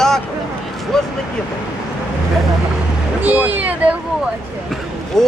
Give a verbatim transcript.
Так, можна їхати? Ні, не хоче.